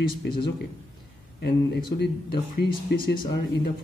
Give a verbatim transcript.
free spaces. Okay, and actually the free spaces are in the